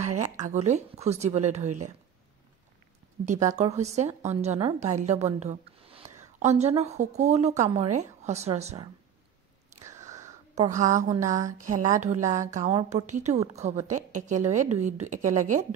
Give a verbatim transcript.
হাৰে আগলৈ খোজ দিবলৈ ধৰিলে। দিবাকৰ হৈছে অঞ্জনৰ বাল্য বন্ধু। অঞ্জনৰ সকলো কামৰে সচৰাচৰ। পঢ়া শুনা, খেলা ধূলা, গাঁৱৰ প্ৰতিটো উৎসৱতে একেলগে দুই একেলগে